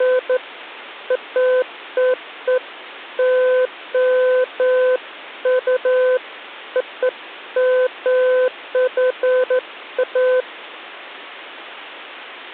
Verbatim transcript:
(no speech)